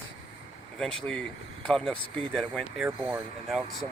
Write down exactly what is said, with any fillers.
Eventually caught enough speed that it went airborne, and now it's somewhere